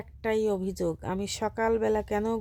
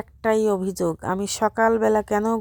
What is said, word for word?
একটাই অভিযোগ, আমি সকালবেলা কেন